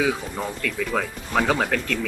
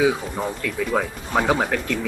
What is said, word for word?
ชื่อของน้องติดไปด้วยมันก็เหมือนเป็นกิมมิค